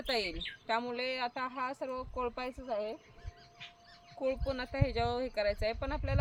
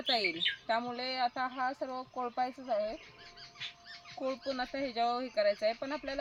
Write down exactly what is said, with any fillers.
येईल. त्यामुळे आता हा सर्व कोळपायचंच आहे. कोळपून आता ह्याच्यावर हे करायचं आहे. पण आपल्याला